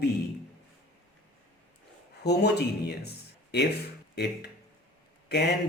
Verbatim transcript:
be homogeneous if it can